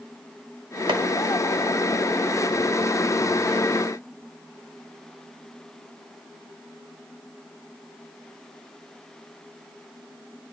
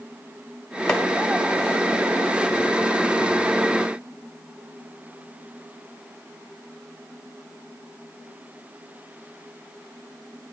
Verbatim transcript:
(no speech)